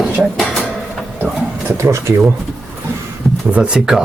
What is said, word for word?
Це трошки його зацікавило.